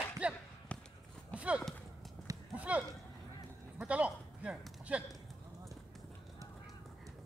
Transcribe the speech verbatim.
Viens. Bouffe-le. Bouffe-le. Le talon. Viens. Enchaîne.